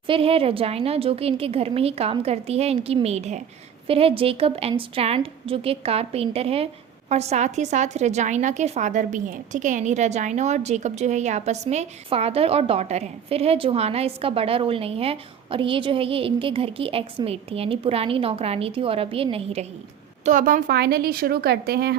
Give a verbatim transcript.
फिर है रजाइना जो कि इनके घर में ही काम करती है, इनकी मेड है। फिर है जेकब एंड स्ट्रैंड जो कि एक कारपेंटर है और साथ ही साथ रजाइना के फादर भी हैं, ठीक है, यानी रजाइना और जेकब जो है ये आपस में फादर और डॉटर हैं। फिर है जोहाना, इसका बड़ा रोल नहीं है और ये जो है ये इनके घर की एक्स मेड थी, यानी पुरानी नौकरानी थी और अब ये नहीं रही। तो अब हम फाइनली शुरू करते हैं